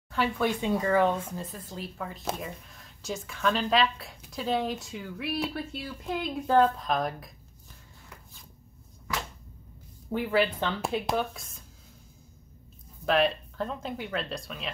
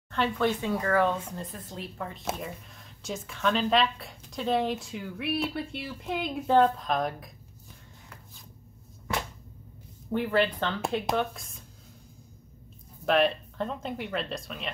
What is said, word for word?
Hi boys and girls, Missus Leapart here. Just coming back today to read with you Pig the Pug. We've read some pig books, but I don't think we've read this one yet.